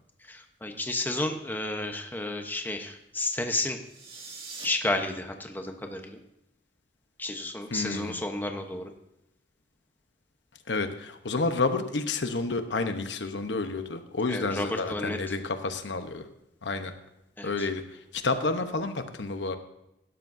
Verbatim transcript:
Ha, İkinci sezon e, e, şey Stannis'in işgaliydi hatırladığım kadarıyla. İkinci son- sezonun Hmm. sonlarına doğru. Evet. O zaman Robert ilk sezonda aynen ilk sezonda ölüyordu. O yüzden Evet, Robert zaten Ned'in Ned. kafasını alıyordu. Aynen. Evet. Öyleydi. Kitaplarına falan baktın mı bu?